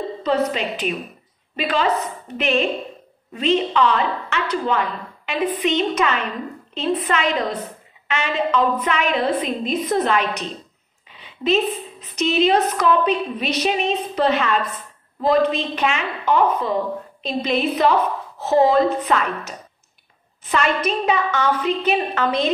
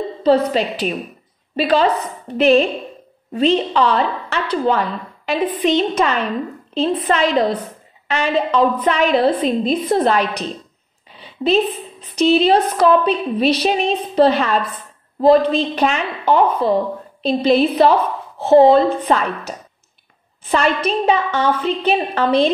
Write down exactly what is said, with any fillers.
perspective, because they, we are at one and the same time insiders and outsiders in this society. This stereoscopic vision is perhaps what we can offer in place of whole sight. Citing the African American